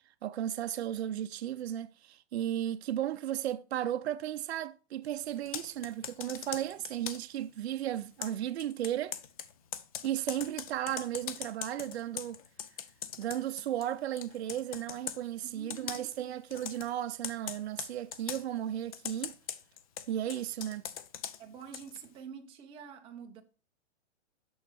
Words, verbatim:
alcançar seus objetivos, né? E que bom que você parou para pensar e perceber isso, né? Porque como eu falei antes, tem gente que vive a, a vida inteira e sempre tá lá no mesmo trabalho, dando, dando suor pela empresa, não é reconhecido, mas tem aquilo de, nossa, não, eu nasci aqui, eu vou morrer aqui, e é isso, né? É bom a gente se permitir a, a mudar.